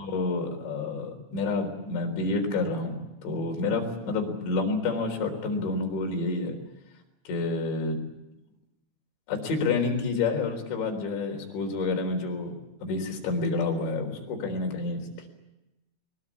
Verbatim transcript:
तो अ, मेरा मैं बीएड कर रहा हूँ, तो मेरा मतलब लॉन्ग टर्म और शॉर्ट टर्म दोनों गोल यही है कि अच्छी ट्रेनिंग की जाए और उसके बाद जो है स्कूल्स वगैरह में जो अभी सिस्टम बिगड़ा हुआ है उसको कहीं ना कहीं ठीक